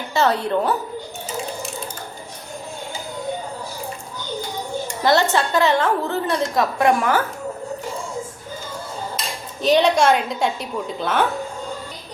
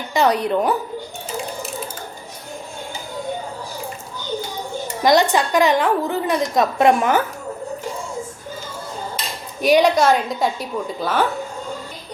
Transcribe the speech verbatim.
கரெக்டாக ஆயிரும். நல்லா சர்க்கரைலாம் உருகினதுக்கு அப்புறமா ஏலக்காய் ரெண்டு தட்டி போட்டுக்கலாம்.